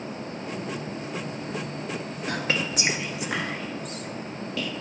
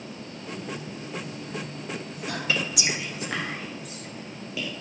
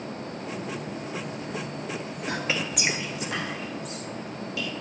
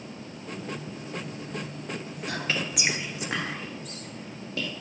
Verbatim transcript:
Look into its eyes. It